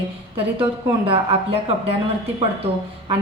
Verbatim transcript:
तरी तो कोंडा आपल्या कपड्यांवरती पडतो आणि